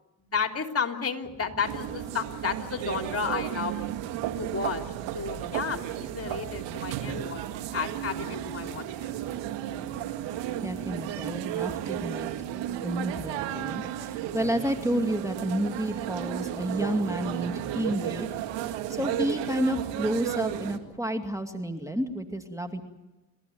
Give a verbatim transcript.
that is something that that is the some that is the genre I love to watch. So yeah, please narrate it so I can watch it. Add, add it into my watch list. Definitely, I would love to hear it. Well, as I told you that the movie follows a young man named Ian. So he kind of grows up in a quiet house in England with his loving